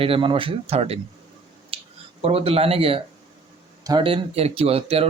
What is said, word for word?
এটার মান বসে থার্টিন। পরবর্তী লাইনে গিয়ে থার্টিন এর কিউব তেরো